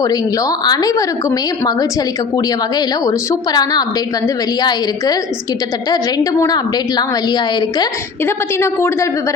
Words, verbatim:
போறீங்களோ அனைவருக்குமே மகிழ்ச்சி அளிக்கக்கூடிய வகையில் ஒரு சூப்பரான அப்டேட் வந்து வெளியாயிருக்கு. கிட்டத்தட்ட ரெண்டு மூணு அப்டேட்லாம் வெளியாயிருக்கு. இதை பற்றின கூடுதல் விவரம்